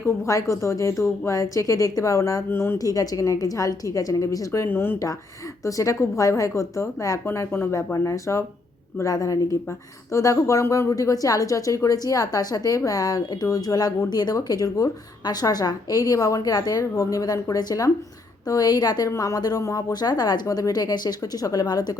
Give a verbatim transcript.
খুব ভয় করতো, যেহেতু চেখে দেখতে পারবো না নুন ঠিক আছে কি নাকি, ঝাল ঠিক আছে নাকি, বিশেষ করে নুনটা, তো সেটা খুব ভয় ভয় করতো। তা এখন আর কোনো ব্যাপার না, সব রাধারানী কৃপা। তো দেখো গরম গরম রুটি করছি, আলু চচ্চড়ি করেছি, আর তার সাথে একটু ঝোলা গুড় দিয়ে দেবো, খেজুর গুড় আর শশা, এই দিয়ে ভগবানকে রাতের ভোগ নিবেদন করেছিলাম। তো এই রাতের আমাদেরও মহাপ্রসাদ। আর আজকের মতো ভিডিও এখানে শেষ করছি। সকলে ভালো থেকো।